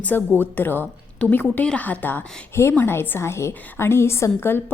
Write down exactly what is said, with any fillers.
तुमचं गोत्र, तुम्ही कुठे राहता हे म्हणायचं आहे आणि संकल्प